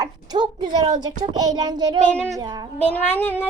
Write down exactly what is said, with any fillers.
Çok güzel olacak. Çok eğlenceli benim, olacak. Benim annem ne